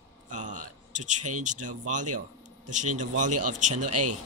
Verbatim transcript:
uh, to change the value, to change the value of channel A.